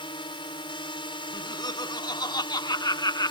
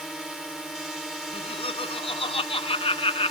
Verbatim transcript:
(no speech)